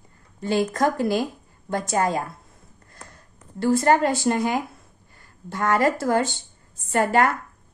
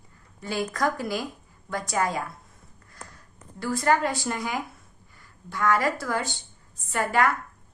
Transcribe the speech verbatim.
लेखक ने बचाया। दूसरा प्रश्न है, भारतवर्ष सदा